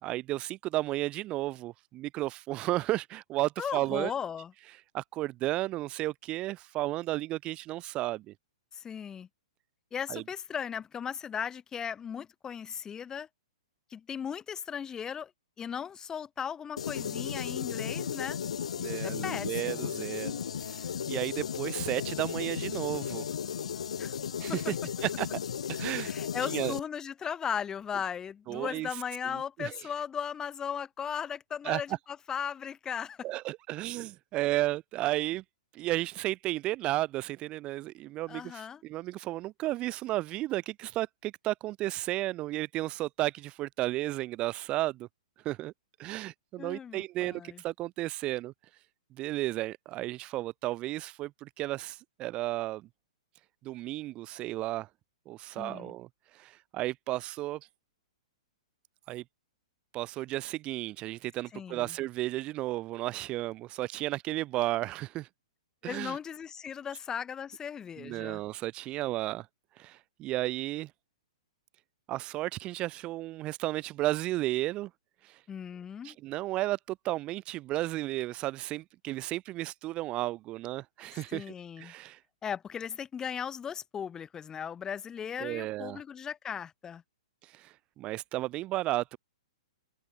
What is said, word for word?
Aí deu cinco da manhã de novo, o microfone, o Que alto-falante, horror. acordando, não sei o quê, falando a língua que a gente não sabe. Sim. E é Aí super estranho, né, porque é uma cidade que é muito conhecida, que tem muito estrangeiro, e não soltar alguma coisinha em inglês, né, é Zero, zero, péssimo. zero. E aí depois sete da manhã de novo. É os Tinha turnos de trabalho, vai. duas da dois, manhã, "Ô cinco. pessoal do Amazon acorda que tá na hora de ir pra fábrica". É, aí e a gente sem entender nada, sem entender nada, e meu amigo f Aham. e meu amigo falou: "Nunca vi isso na vida, que que está que que tá acontecendo?". E ele tem um sotaque de Fortaleza engraçado, eu não Ai, meu entendendo o que que pai. está acontecendo. Beleza, aí aí a gente falou: "Talvez foi porque era s era domingo, sei lá, ou sá Hum. ou". Aí passou aí passou o dia seguinte, a gente tentando procurar Sim. cerveja de novo, não achamos, só tinha naquele bar. Eles não desistiram da saga da cerveja. Não, só tinha lá. E aí a sorte que a gente achou um restaurante brasileiro Hum. que não era totalmente brasileiro, sabe, sempre que eles sempre misturam algo, né. Sim. É, porque eles têm que ganhar os dois públicos, né, o brasileiro e o É. público de Jacarta. Mas estava bem barato.